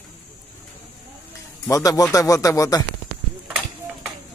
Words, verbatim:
बोलता बोलता बोलता बोलता